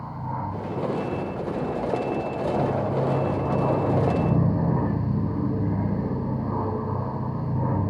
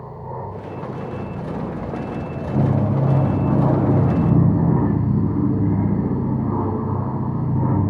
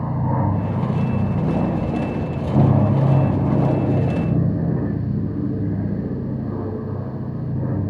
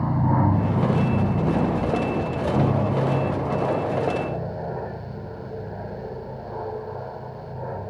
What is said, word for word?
(no speech)